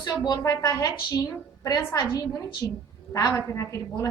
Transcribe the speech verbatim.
O seu bolo vai estar retinho, prensadinho e bonitinho, tá? Vai ficar aquele bolo